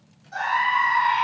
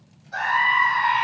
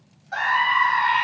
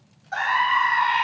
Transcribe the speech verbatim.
(no speech)